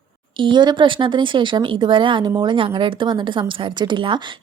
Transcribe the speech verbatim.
ഈ ഒരു പ്രശ്നത്തിന് ശേഷം ഇതുവരെ അനുമോൾ ഞങ്ങളുടെ അടുത്ത് വന്നിട്ട് സംസാരിച്ചിട്ടില്ല.